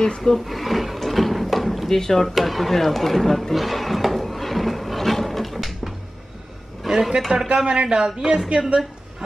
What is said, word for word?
इसको dish out करके फिर आपको दिखाते हैं। ये तड़का मैंने डाल दिया इसके अंदर।